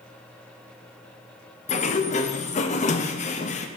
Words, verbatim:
(no speech)